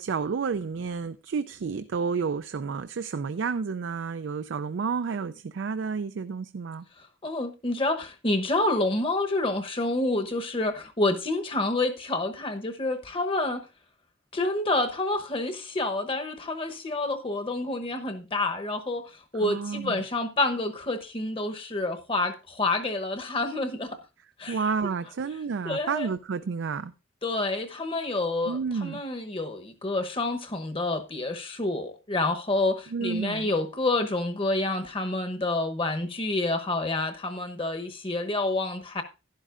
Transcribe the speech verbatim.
角落里面具体都有什么是什么样子呢？有小龙猫，还有其他的一些东西吗？哦，你知道你知道龙猫这种生物，就是我经常会调侃，就是它们真的，它们很小，但是它们需要的活动空间很大。然后我基本哦，上半个客厅都是划划给了它们的。哇，真的，半个对。客厅啊？对，他们有他嗯，们有一个双层的别墅，然后里面嗯，有各种各样他们的玩具也好呀，他们的一些瞭望台